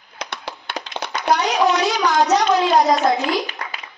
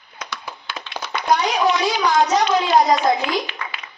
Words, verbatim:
काही ओळी माझ्या बळीराजासाठी